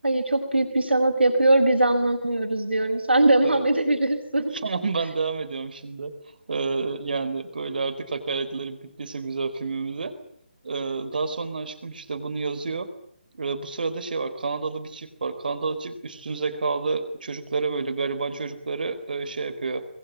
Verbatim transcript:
Hayır, çok büyük bir sanat yapıyor, biz anlamıyoruz diyorum. Sen devam Evet. edebilirsin. Tamam, ben devam ediyorum şimdi. Ee, Yani böyle artık hakaretlerin bittiyse güzel filmimize. Ee, Daha sonra aşkım işte bunu yazıyor. Ee, Bu sırada şey var, Kanadalı bir çift var. Kanadalı çift üstün zekalı çocukları, böyle gariban çocukları e, şey yapıyor.